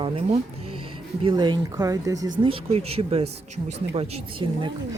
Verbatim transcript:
Біленька йде зі знижкою чи без? Чомусь не бачу цінник.